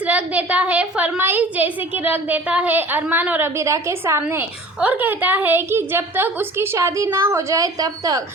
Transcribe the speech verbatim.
रख देता है, फरमाइश जैसे कि रख देता है अरमान और अबीरा के सामने और कहता है कि जब तक उसकी शादी ना हो जाए तब तक